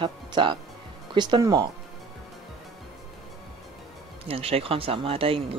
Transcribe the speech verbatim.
ครับจากคริสตัลหมอกยังใช้ความสามารถได้หนึ่ง